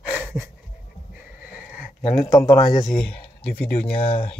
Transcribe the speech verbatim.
Nanti tonton aja sih di videonya